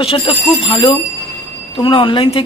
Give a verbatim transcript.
তো খুব ভালো, তোমরা অনলাইন থেকে